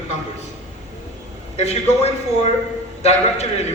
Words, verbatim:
numbers. If you go in for directory